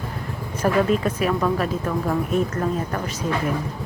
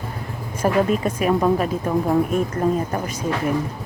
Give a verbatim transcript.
Sa gabi kasi ang bangka dito hanggang eight lang yata or seven.